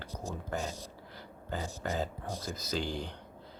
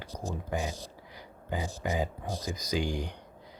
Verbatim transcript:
คูณแปด แปด แปด หกสิบสี่